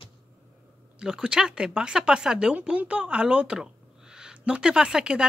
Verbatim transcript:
¿Lo escuchaste? Vas a pasar de un punto al otro. No te vas a quedar